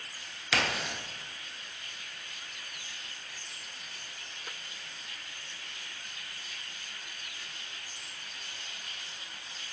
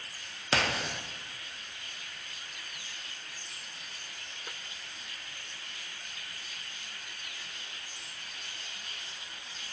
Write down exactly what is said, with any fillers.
(no speech)